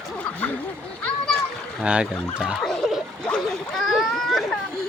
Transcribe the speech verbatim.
Ah, ganda.